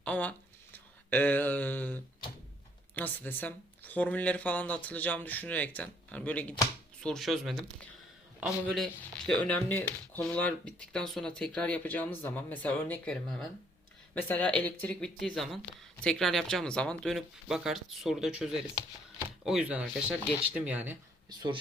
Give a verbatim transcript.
Ama ee, nasıl desem, formülleri falan da atılacağımı düşünerekten hani böyle gidip soru çözmedim. Ama böyle işte önemli konular bittikten sonra tekrar yapacağımız zaman, mesela örnek vereyim hemen. Mesela elektrik bittiği zaman, tekrar yapacağımız zaman dönüp bakar soruda çözeriz. O yüzden arkadaşlar geçtim yani. Soru